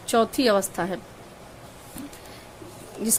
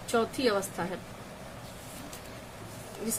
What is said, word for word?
चौथी अवस्था है जिस